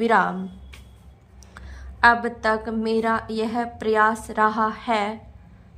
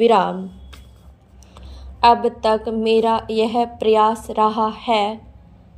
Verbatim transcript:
विराम। अब तक मेरा यह प्रयास रहा है